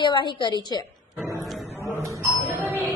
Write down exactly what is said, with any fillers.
કાર્યવાહી કરી છે।